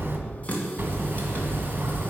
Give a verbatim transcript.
(no speech)